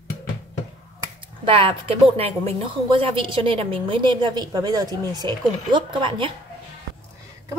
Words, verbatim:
Và cái bột này của mình nó không có gia vị cho nên là mình mới nêm gia vị. Và bây giờ thì mình sẽ cùng ướp các bạn nhé.